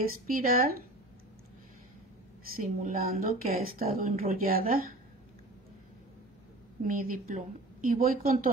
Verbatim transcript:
espiral, simulando que ha estado enrollada mi diploma, y voy con todo